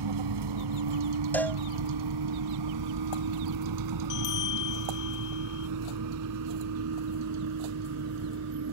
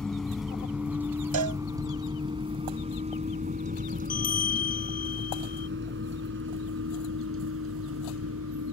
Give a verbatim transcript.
(no speech)